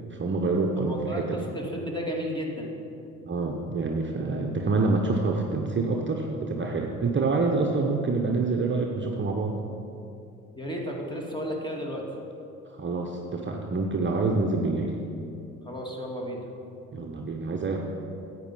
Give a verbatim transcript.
فهم غيروا القانون في الموضوع الحتة دي. قصة الفيلم ده جميل جدا. اه يعني فانت كمان لما تشوفها في التمثيل اكتر بتبقى حلوه. انت لو عايز اصلا ممكن نبقى ننزل، ايه رايك نشوفها مع بعض؟ يا ريت، أنا كنت لسه اقول لك كده دلوقتي. خلاص اتفقنا، ممكن لو عايز ننزل بالليل. خلاص يلا بينا. يلا بينا، عايز ايه؟